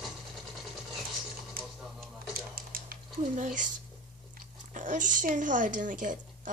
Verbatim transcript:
Ooh, nice. Let's see how I didn't get